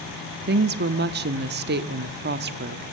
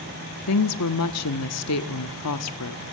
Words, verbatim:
Things were much in this state when it prospered.